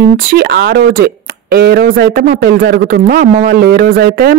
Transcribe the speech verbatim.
నుంచి ఆ రోజే ఏ రోజైతే మా పెళ్లి జరుగుతుందో అమ్మ వాళ్ళు ఏ రోజైతే